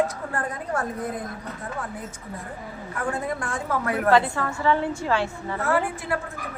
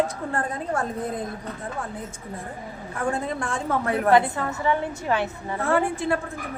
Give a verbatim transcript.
నేర్చుకున్నారు కానీ వాళ్ళు వేరే వెళ్ళిపోతారు, వాళ్ళు నేర్చుకున్నారు. అక్కడ నాది మా అమ్మాయి పది సంవత్సరాల నుంచి వాయిస్తున్నారు. నేను చిన్నప్పటి నుంచి